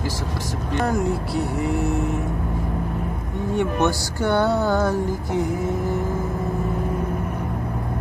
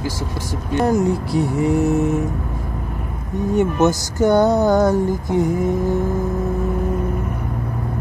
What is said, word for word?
के सफर से लिखी है, ये बस का लिखी है।